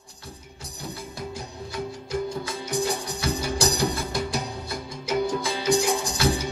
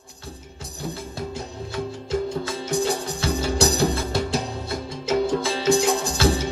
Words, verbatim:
(no speech)